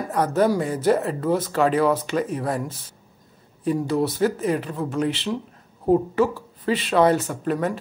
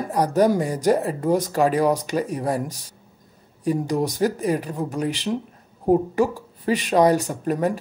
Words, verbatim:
other major adverse cardiovascular events in those with atrial fibrillation who took fish oil supplement